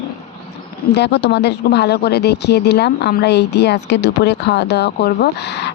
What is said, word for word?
দেখো তোমাদের একটু ভালো করে দেখিয়ে দিলাম। আমরা এই দিয়ে আজকে দুপুরে খাওয়া দাওয়া করব।